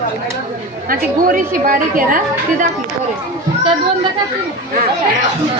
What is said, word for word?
ती गोरीशी बारीक आहे ना ती दाखवी गोरी त्या दोन दाखवी